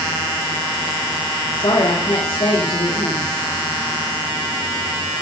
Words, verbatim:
Sorry, I can't stay to the end.